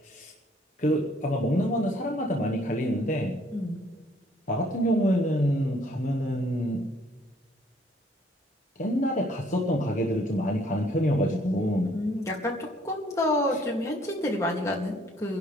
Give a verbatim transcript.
그 아마 먹는 거는 사람마다 많이 갈리는데 음. 나 같은 경우에는 가면은 옛날에 갔었던 가게들을 좀 많이 가는 편이어가지고 음, 약간 조금 더 좀 현지인들이 많이 가는 그